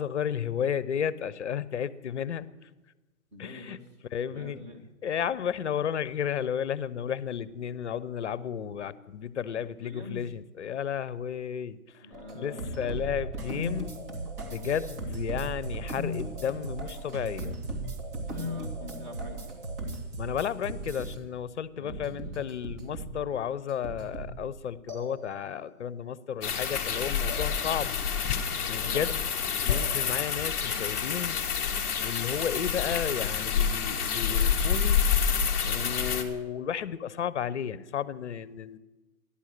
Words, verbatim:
أغير الهواية ديت عشان أنا تعبت منها. فاهمني؟ يا عم احنا ورانا غيرها؟ الهواية اللي احنا بنقول احنا الاتنين نقعدوا نلعبوا على الكمبيوتر لعبة ليج اوف بجد. ليجندز، يا لهوي. لسه لاعب جيم بجد، يعني حرق الدم مش طبيعية. آه، بنلعب رانك. ما انا بلعب رانك كده عشان وصلت بقى، فاهم انت، الماستر وعاوز اوصل كده هو جراند ماستر ولا حاجة، فاللي هو الموضوع صعب وبجد. ينزل معايا ناس مشاهدين واللي هو ايه بقى، يعني بي- بيقرفوني، والواحد بيبقى صعب عليه، يعني صعب ان إن-